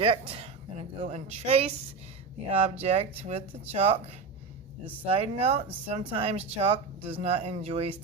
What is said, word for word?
I'm going to go and trace the object with the chalk. Just a side note, sometimes chalk does not enjoy